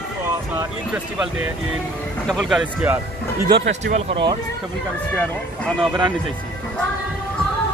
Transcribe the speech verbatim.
festival day in ट्रेफलगार square either festival खरर ट्रेफलगार square on बेरानि Jayasi